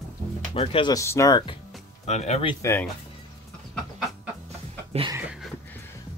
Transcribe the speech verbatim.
Mark has a snark on everything.